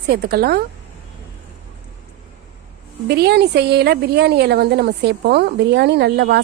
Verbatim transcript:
சேர்த்துக்கலாம். பிரியாணி செய்யல பிரியாணி இலை வந்து நம்ம சேர்ப்போம். பிரியாணி நல்ல வாசனை